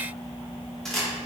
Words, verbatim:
(no speech)